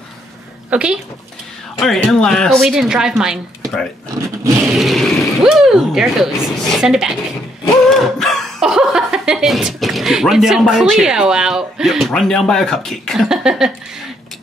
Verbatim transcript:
Okay. All right, and last. Oh, we didn't drive mine. Right. Woo! Ooh. There it goes. Send it back. Oh, it took, run it down took by Cleo a cherry. Out. Yep, run down by a cupcake.